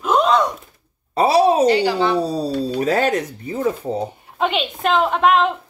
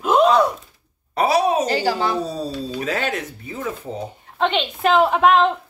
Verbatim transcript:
Oh! There you go, Mom. That is beautiful. Okay, so about